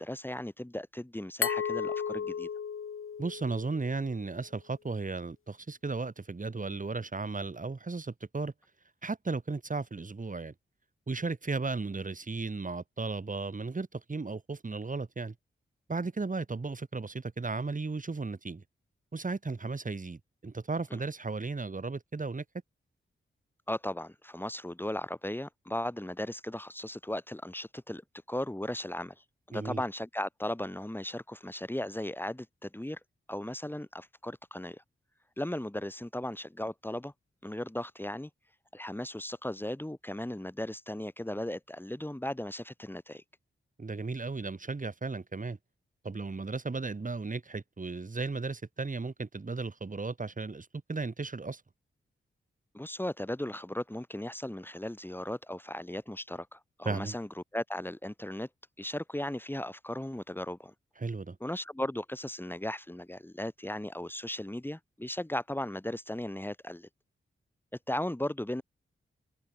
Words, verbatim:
المدرسة يعني تبدأ تدّي مساحة كده للأفكار الجديدة؟ بُص، أنا أظن يعني إن أسهل خطوة هي تخصيص كده وقت في الجدول لورش عمل أو حصص ابتكار، حتى لو كانت ساعة في الأسبوع يعني، ويشارك فيها بقى المدرسين مع الطلبة من غير تقييم أو خوف من الغلط يعني. بعد كده بقى يطبقوا فكرة بسيطة كده عملي ويشوفوا النتيجة، وساعتها الحماس هيزيد. أنت تعرف إمم. مدارس حوالينا جربت كده ونجحت؟ آه طبعًا، في مصر ودول عربية بعض المدارس كده خصصت وقت لأنشطة الابتكار وورش العمل، وده جميل. طبعًا شجّع الطلبة إن هم يشاركوا في مشاريع زي إعادة تدوير أو مثلًا أفكار تقنية. لمّا المدرسين طبعًا شجّعوا الطلبة من غير ضغط يعني، الحماس والثقة زادوا، وكمان المدارس تانية كده بدأت تقلدهم بعد ما شافت النتايج. ده جميل أوي، ده مشجع فعلًا كمان. طب لو المدرسة بدأت بقى ونجحت، وإزاي المدارس التانية ممكن تتبادل الخبرات عشان الأسلوب كده ينتشر أسرع؟ بُص، هو تبادل الخبرات ممكن يحصل من خلال زيارات أو فعاليات مشتركة، أو فعلًا. مثلًا جروبات على الإنترنت يشاركوا يعني فيها أفكارهم وتجاربهم. حلو ده. ونشر برضه قصص النجاح في المجلات يعني أو السوشيال ميديا بيشجع طبعًا مدارس تانية إن هي تقلد. التعاون برضه بين